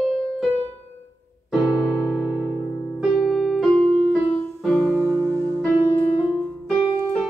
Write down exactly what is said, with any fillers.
(no speech)